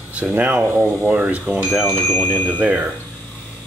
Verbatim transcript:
So now all the water is going down and going into there.